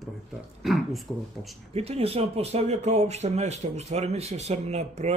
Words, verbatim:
projekta uskoro počne. Pitanje sam postavio kao opšte mesto, u stvari mislio sam na projekta